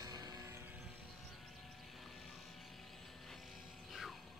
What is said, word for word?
(no speech)